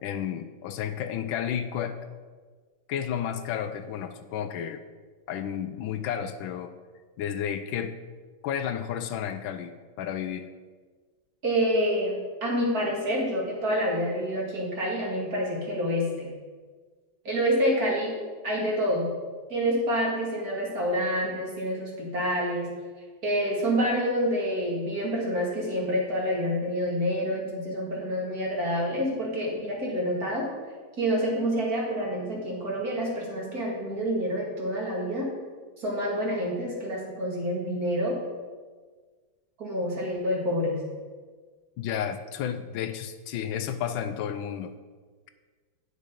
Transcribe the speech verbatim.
En, o sea, en, Ca- en Cali, cua- ¿qué es lo más caro que, bueno, supongo que hay muy caros, pero desde qué, ¿cuál es la mejor zona en Cali para vivir? Eh, a mi parecer, yo que toda la vida he vivido aquí en Cali, a mí me parece que el oeste. El oeste de Cali hay de todo. Tienes parques, tienes restaurantes, tienes hospitales. Eh, son barrios donde viven personas que siempre toda la vida han tenido dinero, entonces son personas muy agradables, porque mira que yo he notado que no sé cómo sea allá, pero al menos aquí en Colombia las personas que han tenido dinero de toda la vida son más buena gentes que las que consiguen dinero como saliendo de pobres. Ya, suel- de hecho, sí, eso pasa en todo el mundo.